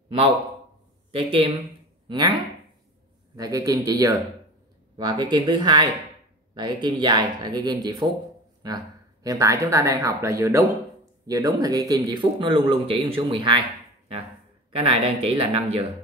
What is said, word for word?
Một, cái kim ngắn là cái kim chỉ giờ, và cái kim thứ hai là cái kim dài là cái kim chỉ phút. À, hiện tại chúng ta đang học là giờ đúng, giờ đúng thì cái kim chỉ phút nó luôn luôn chỉ con số mười hai. À, cái này đang chỉ là năm giờ.